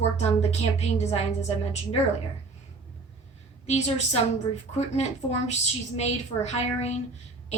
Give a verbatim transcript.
worked on the campaign designs as I mentioned earlier. These are some recruitment forms she's made for hiring